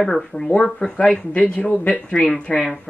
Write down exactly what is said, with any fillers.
For more precise digital bitstream transfer.